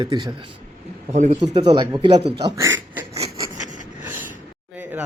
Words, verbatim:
তিরিশ হাজার ওখানে তুলতে তো লাগবো, কিলা তুলতাম।